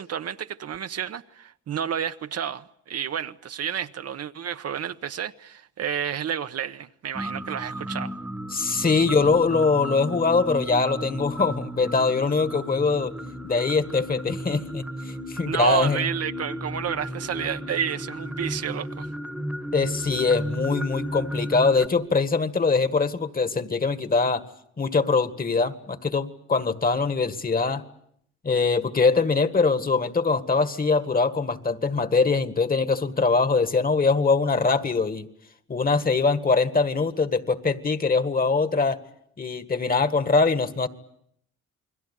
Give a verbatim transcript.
puntualmente que tú me mencionas, no lo había escuchado. Y bueno, te soy honesto, lo único que juego en el P C es League of Legends. Me imagino que lo has escuchado. Sí, yo lo, lo, lo he jugado, pero ya lo tengo vetado. Yo lo único que juego de ahí es T F T. No, Ya, horrible. ¿Cómo cómo lograste salir de ahí? Eso es un vicio, loco. eh, sí, es muy, muy complicado. De hecho, precisamente lo dejé por eso, porque sentía que me quitaba mucha productividad. Más que todo cuando estaba en la universidad, eh, porque yo ya terminé, pero en su momento cuando estaba así apurado con bastantes materias y entonces tenía que hacer un trabajo, decía, no, voy a jugar una rápido y una se iba en cuarenta minutos, después perdí, quería jugar otra y terminaba con rabia y no, no